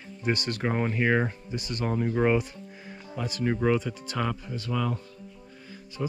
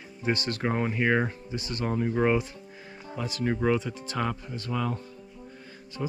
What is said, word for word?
This is growing here. This is all new growth. Lots of new growth at the top as well. So